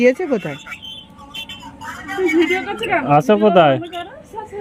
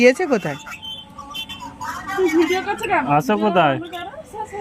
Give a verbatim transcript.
গিয়েছে কোথায়? আসো কোথায়?